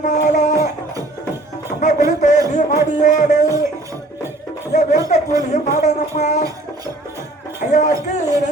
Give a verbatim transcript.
குளித்தோடி மடியோடு வெறுத்த புலி மாடனம்மா ஐயாக்கு